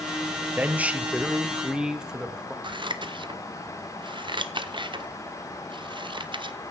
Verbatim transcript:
Then she bitterly grieved for the